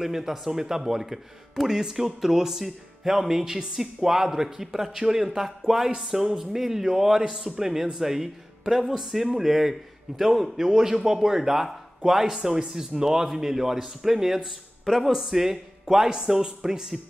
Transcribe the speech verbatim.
suplementação metabólica. Por isso que eu trouxe realmente esse quadro aqui para te orientar quais são os melhores suplementos aí para você, mulher. Então, eu, hoje eu vou abordar quais são esses nove melhores suplementos para você, quais são os principais